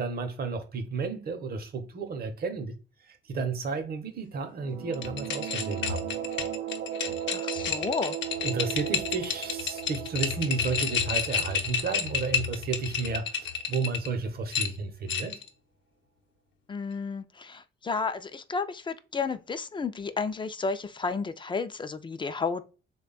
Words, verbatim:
dann manchmal noch Pigmente oder Strukturen erkennen, die die dann zeigen, wie die Ta äh, Tiere damals ausgesehen haben. Ach so. Interessiert dich dich dich zu wissen, wie solche Details erhalten bleiben oder interessiert dich mehr, wo man solche Fossilien findet? Hm, ja, also ich glaube, ich würde gerne wissen, wie eigentlich solche feinen Details, also wie die Haut